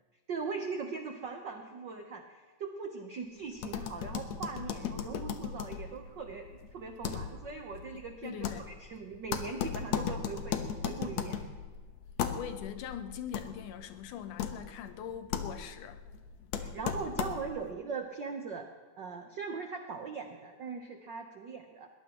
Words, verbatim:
对，我也是那个片子反反复复的看，就不仅是剧情好，然后画面、人物塑造也都特别特别丰满，所以我对这个片子特别痴迷，每年基本上都会回回回顾一遍。我也觉得这样经典的电影什么时候拿出来看都不过时。然后姜文有一个片子，呃，虽然不是他导演的，但是是他主演的，